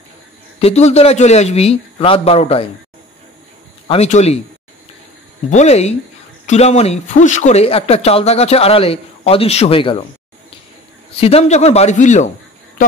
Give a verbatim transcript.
তেঁতুলতলায় চলে আসবি রাত বারোটায়, আমি চলি বলেই চূড়ামণি ফুস করে একটা চালতা গাছের আড়ালে অদৃশ্য হয়ে গেল। সিদাম যখন বাড়ি ফিরল